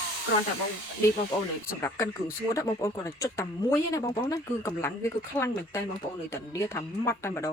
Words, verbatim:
គ្រាន់តែបងនេះបងប្អូនសម្រាប់កិនគ្រឿងស្ងួតបងប្អូនគាត់តែចុចតែមួយណាបងប្អូនណាគឺកម្លាំងវាគឺខ្លាំងមែនតើបងប្អូនតែនិយាយថាម៉ត់តែម្ដង